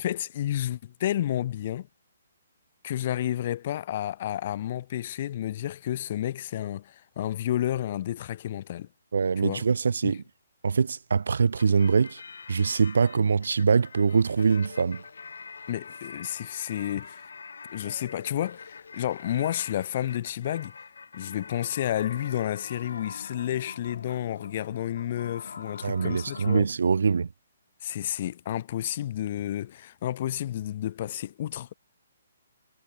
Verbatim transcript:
fait, il joue tellement bien que j'arriverai pas à, à, à m'empêcher de me dire que ce mec, c'est un, un violeur et un détraqué mental. Ouais, Tu mais tu vois? vois, ça, c'est. Il- En fait, après Prison Break, je sais pas comment T-Bag peut retrouver une femme. Mais euh, c'est, c'est, je sais pas, tu vois? Genre, moi, je suis la femme de T-Bag. Je vais penser à lui dans la série où il se lèche les dents en regardant une meuf ou un Ah, truc mais comme laisse ça, tu tomber, vois? c'est horrible. C'est, c'est impossible de, impossible de, de de passer outre.